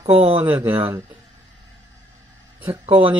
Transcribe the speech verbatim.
채권에 대한 채권이